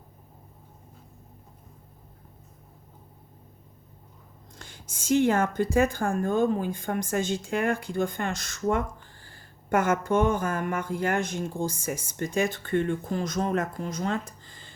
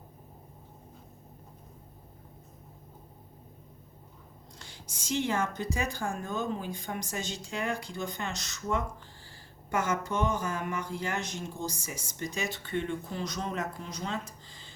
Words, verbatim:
S'il y a peut-être un homme ou une femme sagittaire qui doit faire un choix par rapport à un mariage et une grossesse, peut-être que le conjoint ou la conjointe